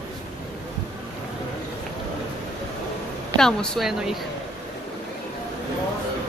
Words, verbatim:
Tamo su, eno ih.